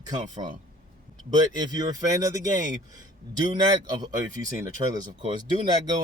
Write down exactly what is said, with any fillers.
come from. But if you're a fan of the game, do not, if you've seen the trailers, of course, do not go